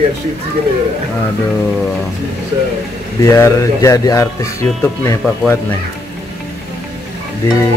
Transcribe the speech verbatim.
Biar suci gitu ya. Aduh. Biar jadi artis YouTube nih Pak Fuad nih. Di